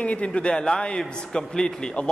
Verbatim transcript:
it into their lives completely. Allah